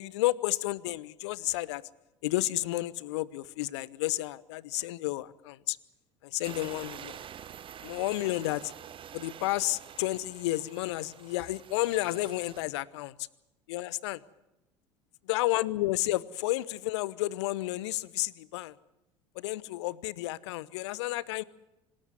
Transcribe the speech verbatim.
You do not question them. You just decide that they just use money to rub your face. Like they just say, ah, daddy, send your account and send them one million. One million that for the past twenty years, the man has yeah, one million has never entered his account. You understand? That one million self, for him to even now withdraw the one million, he needs to visit the bank for them to update the account. You understand that kind?